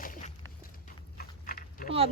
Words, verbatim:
หอม